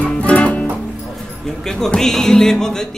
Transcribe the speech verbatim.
Y aunque corrí lejos de ti,